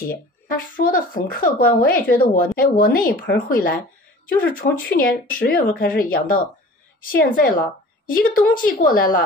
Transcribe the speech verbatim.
企，他说的很客观，我也觉得我哎，我那一盆蕙兰就是从去年十月份开始养到现在了，一个冬季过来了。